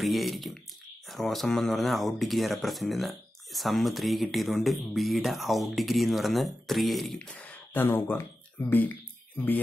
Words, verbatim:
Three ആയിരിക്കും. Raw some എന്ന് പറഞ്ഞാൽ ഔട്ട് ഡിഗ്രിയെ റെപ്രസെന്റ് ചെയ്യുന്ന സമ്മ് ത്രീ കിട്ടിയതുകൊണ്ട് ബിയുടെ ഔട്ട് ഡിഗ്രി എന്ന് പറയുന്നത് ത്രീ ആയിരിക്കും. ഇതാ നോക്കുക, ബി ബി